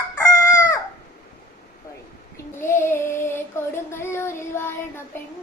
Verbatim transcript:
കൊടുങ്ങല്ലൂരിൽ വാഴണ പെണ്ണ്